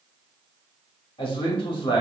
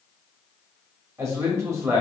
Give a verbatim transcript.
As little as